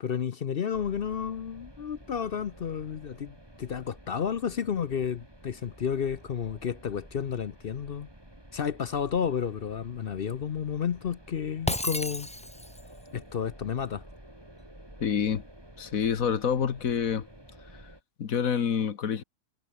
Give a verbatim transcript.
Pero en ingeniería como que no, no me gustaba tanto. ¿A ti, ti te ha costado algo así? Como que te has sentido que es como que esta cuestión no la entiendo. O sea, hay pasado todo, pero, pero han, han habido como momentos que como esto, esto me mata. Sí, sí, sobre todo porque yo en el colegio